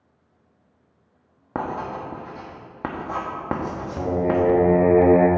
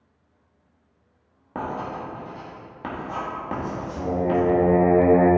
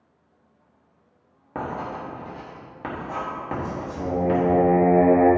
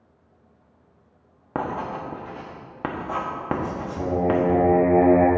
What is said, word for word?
(no speech)